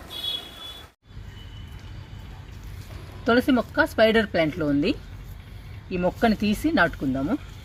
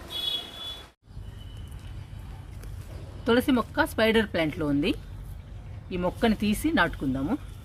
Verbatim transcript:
తులసి మొక్క స్పైడర్ ప్లాంట్లో ఉంది. ఈ మొక్కని తీసి నాటుకుందాము.